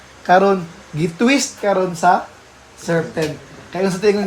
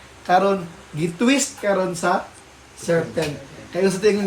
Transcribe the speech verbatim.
karon gi-twist karon sa serpent. Kaya sa tingin